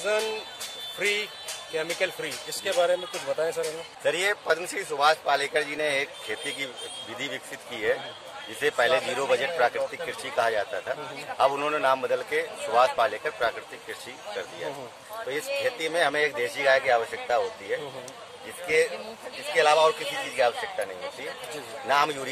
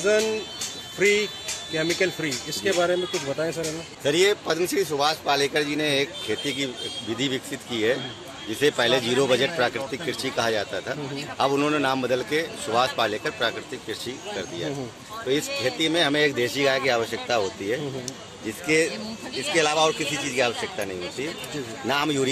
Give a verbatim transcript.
Free chemical free, इसके बारे में कुछ बताएं सर हमें। सर ये पद्मश्री सुभाष पालेकर जी ने एक खेती की विधि विकसित की है जिसे पहले जीरो बजट प्राकृतिक कृषि कहा जाता था। अब उन्होंने नाम बदल के सुभाष पालेकर प्राकृतिक कृषि कर दिया। तो इस खेती में हमें एक देसी गाय की आवश्यकता होती है, जिसके इसके अलावा और किसी चीज की आवश्यकता नहीं होती। ना हम यूरिया